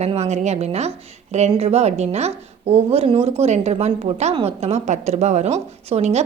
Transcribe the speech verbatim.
கடன் வாங்குறீங்க அப்படின்னா ரெண்டு ரூபா வட்டினா ஒவ்வொரு நூறுக்கும் ரெண்டு ரூபான்னு போட்டால் மொத்தமாக பத்து ரூபா வரும். ஸோ நீங்கள்